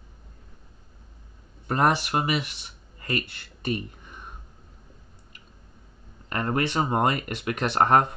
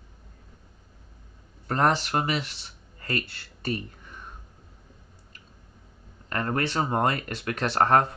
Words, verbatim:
Blasphemous H D. And the reason why is because I have